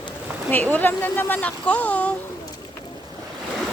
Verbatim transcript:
May ulam na naman ako.